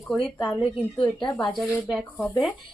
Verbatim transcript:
করি তাহলে কিন্তু এটা বাজারের ব্যাগ হবে।